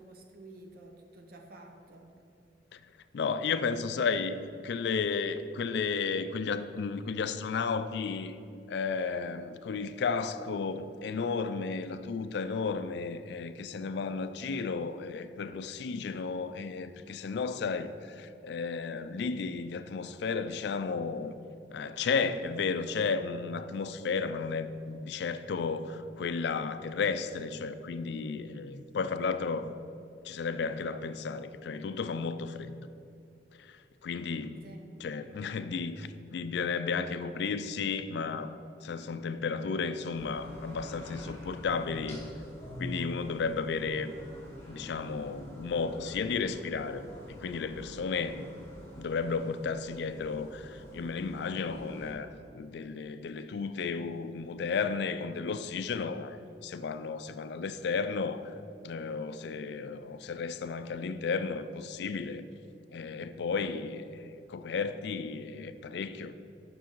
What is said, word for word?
costruito, tutto già fatto. No, io penso, sai, quelle- quelle- quegli, a- mh, quegli astronauti eh, con il casco enorme, la tuta enorme, eh, che se ne vanno a giro eh, per l'ossigeno, eh, perché se no, sai, eh, lì di, di atmosfera, diciamo, eh, c'è, è vero, c'è un'atmosfera, ma non è di certo quella terrestre, cioè, quindi eh, poi fra l'altro ci sarebbe anche da pensare che prima di tutto fa molto freddo. Quindi, Sì. cioè, di, di- bisognerebbe anche coprirsi, ma se- sono temperature, insomma, abbastanza insopportabili, quindi uno dovrebbe avere, diciamo, modo sia di respirare, e quindi le persone dovrebbero portarsi dietro, io me lo immagino, con eh, delle, delle tute u- moderne, con dell'ossigeno, se vanno, se vanno all'esterno, eh, o se, o se restano anche all'interno, è possibile, eh, e poi eh, coperti eh, parecchio.